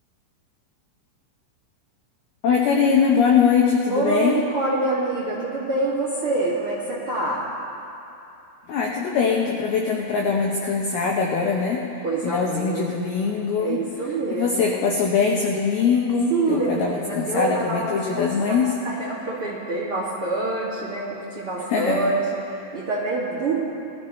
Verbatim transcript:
Oi, Karina, boa noite, tudo Oi, bem? Nicole, minha amiga, tudo bem e você? Como é que você tá? Ah, tudo bem, tô aproveitando para dar uma descansada agora, né? Coisa Finalzinho de boa. É domingo. isso E você, que mesmo. passou bem seu domingo? Sim, Deu para dar uma menina, eu descansada? tava Aproveitou o Dia das Mães? descansando, aproveitei bastante, né? Curti bastante. E também